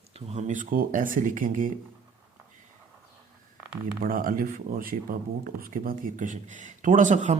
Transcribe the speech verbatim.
तो हम इसको ऐसे लिखेंगे, ये बड़ा अलिफ और शेपा बोट, और उसके बाद ये कश। थोड़ा सा हम